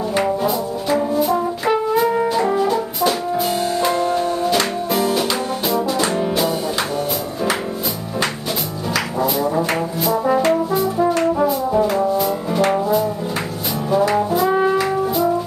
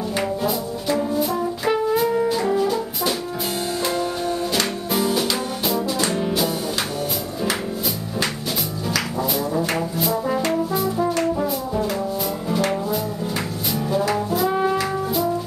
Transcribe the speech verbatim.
(no speech)